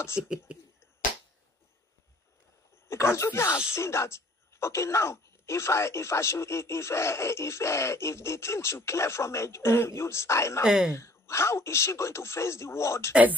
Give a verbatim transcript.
Because you have seen that. Okay, now if I if I should if if uh, if uh, if the thing should clear from a uh, youth's eye now, uh, how is she going to face the world? Exactly.